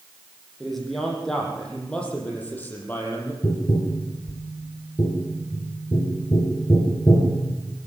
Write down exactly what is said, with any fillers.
It is beyond doubt that he must have been assisted by an